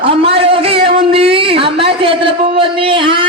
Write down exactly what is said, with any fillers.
అమ్మాయి ఓకే ఏముంది? అమ్మాయి చేతుల పువ్వు ఉంది.